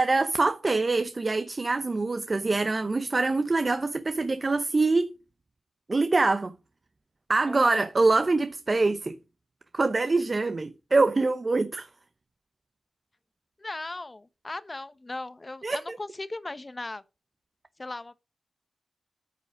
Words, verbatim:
Era só texto, e aí tinha as músicas, e era uma história muito legal, você percebia que elas se ligavam. Agora, Love in Deep Space, quando eles gemem, eu rio muito. Não, ah não, não, eu, eu não consigo imaginar, sei lá, uma